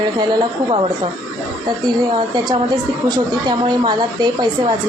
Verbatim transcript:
भेळ खायला खूप आवडतं, तर ती त्याच्यामध्येच ती खुश होती, त्यामुळे मला ते पैसे वाचले